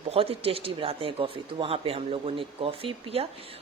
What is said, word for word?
बहुत ही टेस्टी बनाते हैं कॉफ़ी। तो वहाँ पे हम लोगों ने कॉफ़ी पिया